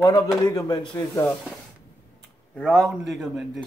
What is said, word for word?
One of the ligaments is the round ligament. This